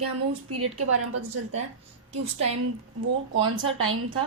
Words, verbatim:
कि हमें उस पीरियड के बारे में पता चलता है कि उस टाइम वो कौन सा टाइम था